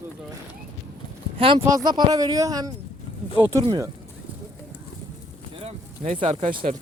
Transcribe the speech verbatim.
Hem fazla para veriyor hem oturmuyor. Kerem. Neyse arkadaşlar